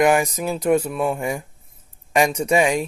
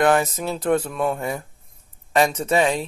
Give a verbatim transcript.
Guys, Singing Tours with Mo here, and today